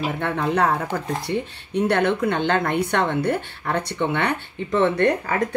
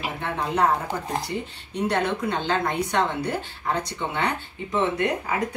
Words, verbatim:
பாருங்க நல்லா அரைப்பட்டுச்சு. இந்த அளவுக்கு நல்லா நைஸா வந்து அரைச்சிக்கோங்க. இப்போ வந்து அடுத்து